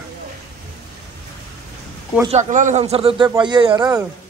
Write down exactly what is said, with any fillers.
कुछ चक ला लाइसेंसर दे उत्ते पाइए यार।